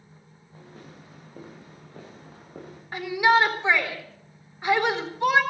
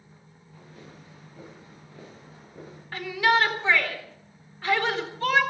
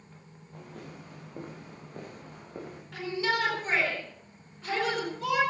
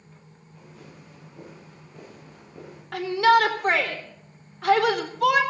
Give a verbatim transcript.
I'm not afraid. I was born